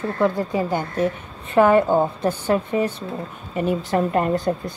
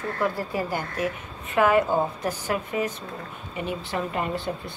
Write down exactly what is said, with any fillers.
शुरू कर देते हैं that they fly of the surface, यानी समटाइम सरफेस